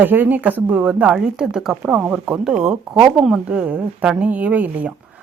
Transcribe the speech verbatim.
ஹிரண்யகசிபு வந்து அழித்ததுக்கப்புறம் அவருக்கு வந்து கோபம் வந்து தனியவே இல்லையாம்.